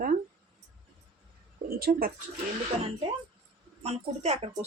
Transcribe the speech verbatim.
కొంచెం ఖర్చు, ఎందుకనంటే మనం కుడితే అక్కడికి